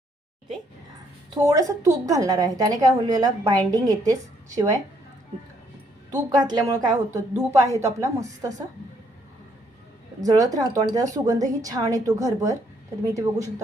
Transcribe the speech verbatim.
ते थोडंसं तूप घालणार आहे, त्याने काय होईल याला बाइंडिंग येतेच. शिवाय तूप घातल्यामुळे काय होतं, धूप आहे तो आपला मस्त असा जळत राहतो आणि त्याचा सुगंधही छान येतो घरभर. तर मी इथे बघू शकता